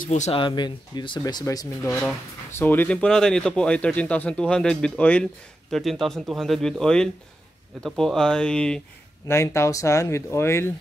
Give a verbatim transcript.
po sa amin dito sa Best Buy Mindoro. So ulitin po natin, ito po ay thirteen thousand two hundred with oil, thirteen thousand two hundred with oil. Ito po ay nine thousand with oil,